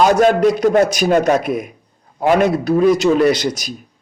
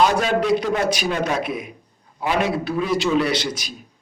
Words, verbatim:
আজ আর দেখতে পাচ্ছি না তাকে, অনেক দূরে চলে এসেছি।